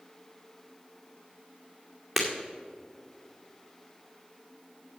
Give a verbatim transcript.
(no speech)